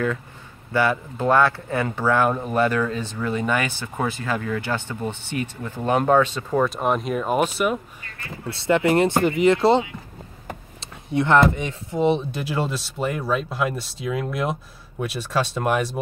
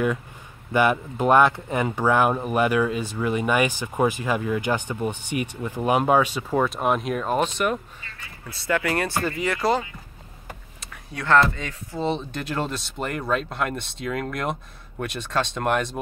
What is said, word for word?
here. That black and brown leather is really nice. Of course, you have your adjustable seat with lumbar support on here also. And stepping into the vehicle, you have a full digital display right behind the steering wheel, which is customizable.